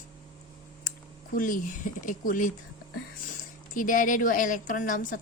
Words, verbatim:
kuli eh kulit. Tidak ada dua elektron dalam satu